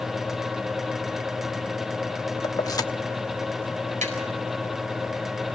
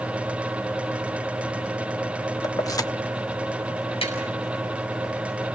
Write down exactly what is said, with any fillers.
(no speech)